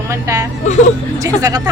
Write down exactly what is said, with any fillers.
มันจะเจสก